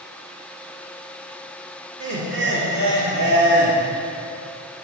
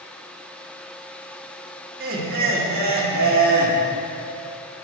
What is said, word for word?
(no speech)